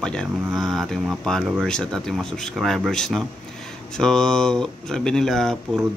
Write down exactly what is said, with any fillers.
pa dyan mga ating mga followers at ating mga subscribers, no? So sabi nila puro